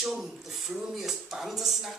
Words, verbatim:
dumt, the frumiest Bandersnatch